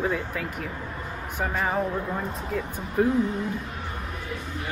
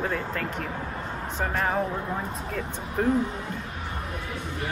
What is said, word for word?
with it, thank you. So now we're going to get some food.